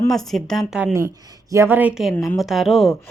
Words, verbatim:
ధర్మ సిద్ధాంతాన్ని ఎవరైతే నమ్ముతారో